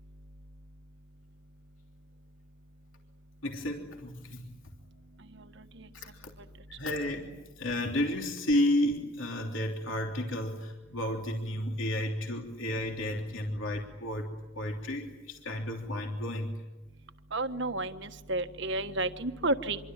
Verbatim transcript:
Accept. Okay. I already accept, but it's not. Hey, uh, did you see uh, that article about the new A I to A I that can write po- poetry? It's kind of mind blowing. Oh no, I missed that. A I writing poetry.